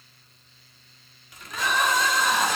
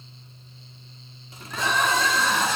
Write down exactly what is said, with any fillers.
(no speech)